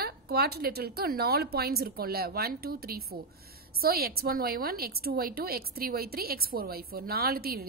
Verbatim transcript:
குவாட்ரிலேட்டரலுக்கு நாலு பாயிண்ட்ஸ் இருக்கும்ல one two three four. So x one y one, x two y two, x three y three, x four y four நாலுத்தையும்